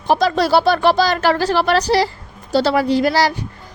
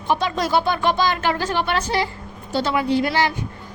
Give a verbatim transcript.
copper কই copper copper কারোর কাছে কপার আছে তো তোমার দিবেন আর